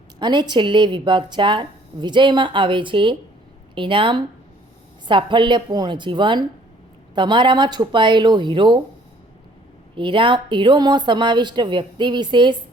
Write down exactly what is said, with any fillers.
અને છેલ્લે વિભાગ ચાર વિજયમાં આવે છે ઇનામ, સાફલ્યપૂર્ણ જીવન, તમારામાં છુપાયેલો હીરો, હીરા હીરોમાં સમાવિષ્ટ વ્યક્તિ વિશેષ,